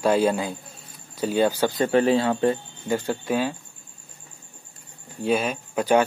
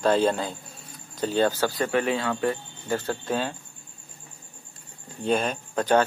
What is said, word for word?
है या नहीं। चलिए आप सबसे पहले यहाँ पे देख सकते हैं, यह है पचास